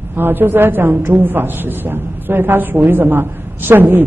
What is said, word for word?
啊，就是在讲诸法实相，所以它属于什么圣义